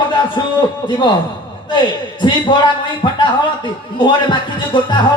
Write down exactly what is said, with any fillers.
জীবন ছি পড়া মুই ফটা হলতি মুহরে মাখি যে গোটা